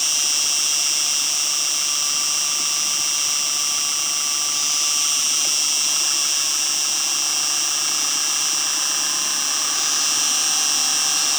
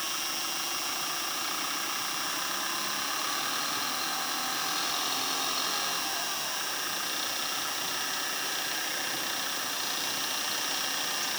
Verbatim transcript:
(no speech)